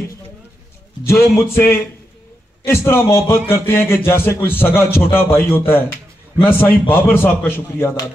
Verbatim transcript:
जो मुझसे इस तरह मोहब्बत करते हैं कि जैसे कोई सगा छोटा भाई होता है, मैं साईं बाबर साहब का शुक्रिया अदा